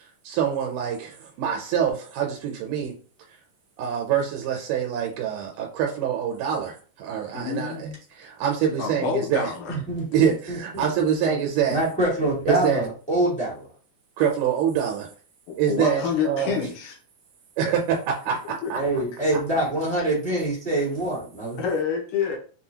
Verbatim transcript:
someone like myself, I'll just speak for me, uh, versus let's say like uh, a Creflo O'Dollar. Or, and I, I'm simply uh, saying is that yeah, I'm simply saying is that not Creflo O'Dollar, O'Dollar. Creflo O'Dollar is that one hundred uh, pennies. hey, hey, Doc, one hundred pennies save one. No? Heck yeah.